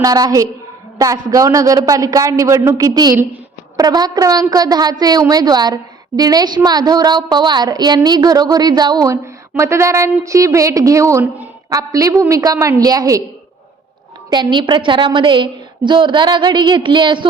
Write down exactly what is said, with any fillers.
आहे. तासगाव नगरपालिका निवडणुकीतील प्रभाग क्रमांक दहा चे उमेदवार दिनेश माधवराव पवार यांनी घरोघरी जाऊन मतदारांची भेट घेऊन आपली भूमिका मांडली आहे. त्यांनी प्रचारामध्ये जोरदार आघाडी घेतली असून